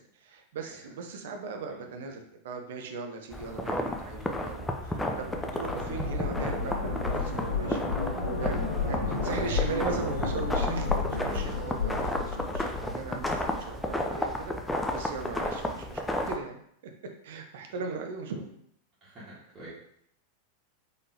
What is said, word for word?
بس بس ساعات بقى ب باتنازل، طَب ماشي يالّا يا سيدي يالّا اعمل اللي أنت عايزه يالّا بينا، طَب الطرفين هنا عارف لأ، لازم يبقى ماشي. يعني يعني الساحل الشمالي مثلًا والّا شرم الشيخ لمّا بتروح الشتا برضه عادي ما فيش مشكلة، يعني أنا عندي ما عنديش مشكلة في كده، كده، بس يالّا ماشي ما فيش مشكلة كده يعني. باحترم رأيهم شوية. كويس.